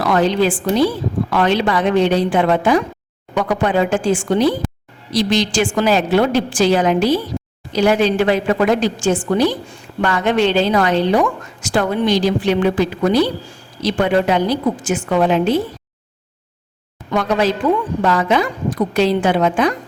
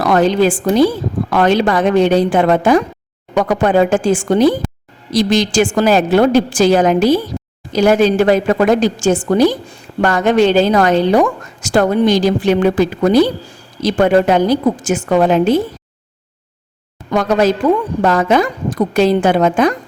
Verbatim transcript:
Oil వేసుకుని oil బాగా వేడైన తర్వాత ఒక పరోటా తీసుకుని ఈ బీట్ చేసుకున్న ఎగ్లో డిప్ చేయాలండి. ఇలా రెండు వైపులా కూడా డిప్ చేసుకుని బాగా వేడైన ఆయిల్లో స్టవ్ని మీడియం ఫ్లేమ్లో పెట్టుకుని ఈ పరోటాలని కుక్ చేసుకోవాలండి. ఒకవైపు బాగా కుక్ అయిన తర్వాత